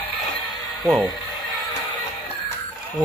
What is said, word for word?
Whoa.